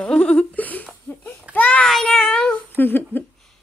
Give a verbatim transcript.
Bye now.